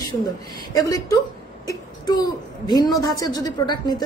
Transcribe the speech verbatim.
সুন্দর। এগুলো একটু একটু ভিন্ন ধাঁচের যদি প্রোডাক্ট নিতে